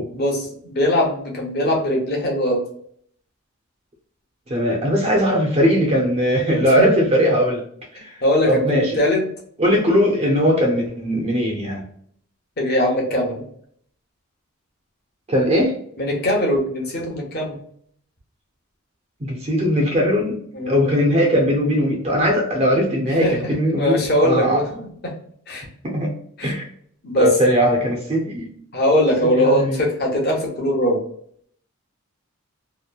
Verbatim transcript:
بص، بيلعب كان بيلعب برجليه حلو قوي. تمام، انا بس عايز اعرف الفريق اللي كان لو عرفت الفريق هقول لك. هقول لك طب الكلو ماشي، التالت. قول لي كلو ان هو كان من منين يعني. ايه يا عم، الكاميرون. كان ايه؟ من الكاميرون، جنسيته من الكاميرون. جنسيته من الكاميرون. هو كان النهائي كان بينه وبين مين؟ طب انا عايز أ- لو عرفت النهائي كان بينه وبين مين مش هقول لك بقى. انا. طب بس ثانية واحدة، كان السيتي. هقول لك، السيتي هقول لك خد هو مين؟ هتتقال في الكلو الرابع.